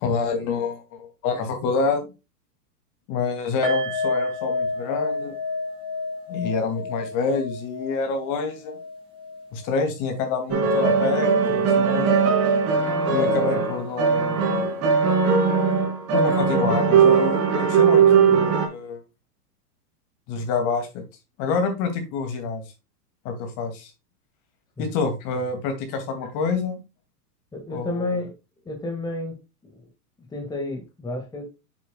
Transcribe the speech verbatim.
Lá no lá na faculdade, mas eram pessoa era um pessoal muito grande e eram muito mais velhos e era longe, os treinos, tinha que andar muito a pé, e acabei por não por não continuar, mas eu eu gostei muito de de jogar basquete. Agora pratico o ginásio, é o que eu faço. E tu, eh, praticaste alguma coisa? Eu, eu Ou também, eu também tentei basquete,